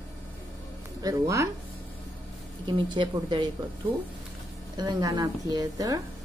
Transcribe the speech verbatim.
Ruan. I kemi qepur deri këtu. Edhe nga ana tjetër